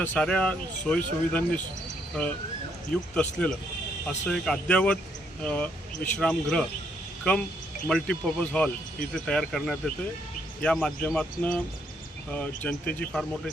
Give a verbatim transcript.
साऱ्या सोयी सुविधांनी युक्त असलेलं असं एक अद्ययावत विश्रामगृह कम मल्टीपर्पज हॉल इथे तयार करण्यात येते। या माध्यमातून जनतेची फार मोठे